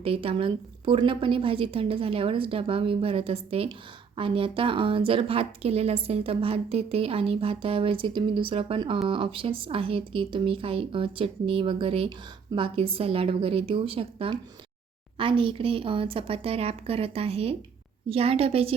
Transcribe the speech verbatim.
ते त्यामुळे पूर्णपणे भाजी थंड झाल्यावरच डबा मी भरत असते. आणि आता जर भात केलेला असेल तर भात देते आणि भाताऐवजी तुम्ही दुसरं पण ऑप्शन्स आहेत की तुम्ही काही चटणी वगैरे बाकी सलाड वगैरे देऊ शकता. आणि इकडे चपात्या रॅप करत आहे. या डब्याची